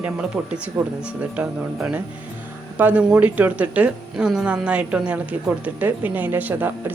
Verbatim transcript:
നമ്മൾ പൊട്ടിച്ച് കൊടുത്തത് കേട്ടോ, അതുകൊണ്ടാണ്. അപ്പോൾ അതും കൂടി ഇട്ട് കൊടുത്തിട്ട് ഒന്ന് നന്നായിട്ടൊന്ന് ഇളക്കി കൊടുത്തിട്ട് പിന്നെ അതിൻ്റെ ശത ഒരു